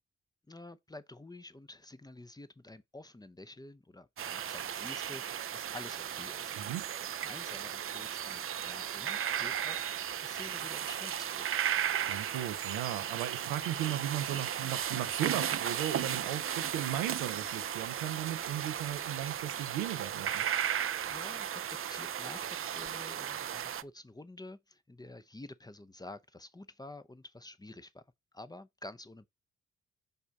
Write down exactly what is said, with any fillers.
Na, bleibt ruhig und signalisiert mit einem offenen Lächeln oder einer kleinen Geste, dass alles okay ist. Mhm. Gemeinsamer Impuls am Lernen hilft oft, die Szene wieder ins Spiel zu bringen. Klingt gut, ja. Aber ich frage mich immer, wie man so nach, nach, nach so einer Probe oder einem Auftritt gemeinsam reflektieren kann, damit Unsicherheiten langfristig weniger werden. Ja, reflektiert nach der Probe in einer kurzen Runde, in der jede Person sagt, was gut war und was schwierig war. Aber ganz ohne